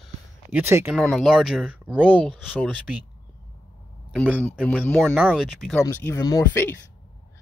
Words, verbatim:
you're taking on a larger role, so to speak. And with, and with more knowledge becomes even more faith.